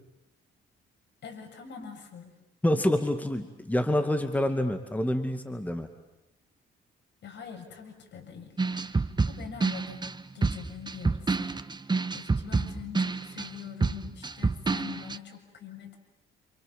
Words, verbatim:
Evet ama nasıl? Nasıl anlatılır? Yakın arkadaşım falan deme. Tanıdığım bir insana deme. Ya hayır tabii ki de değil. Bu beni aradı. Gece bir yarısı. Dedi ki ben seni çok seviyorum. İşte sen bana çok kıymet